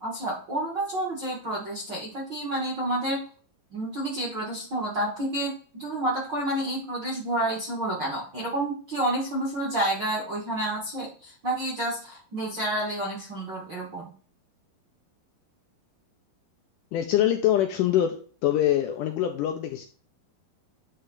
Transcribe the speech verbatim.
আচ্ছা, অরুণাচল যে প্রদেশটা, এটা কি মানে তোমাদের, উম, তুমি যে প্রদেশে থাকো তার থেকে তুমি হঠাৎ করে মানে এই প্রদেশ ঘোরার ইচ্ছে হলো কেন? এরকম কি অনেক সুন্দর সুন্দর জায়গা ওইখানে আছে, নাকি জাস্ট নেচারালি অনেক সুন্দর এরকম? ন্যাচারালি তো অনেক সুন্দর, তবে অনেকগুলো ব্লগ দেখেছি।